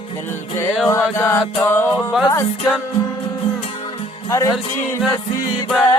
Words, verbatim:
दिल के वजह तो बस कन हर चीज नसीब है।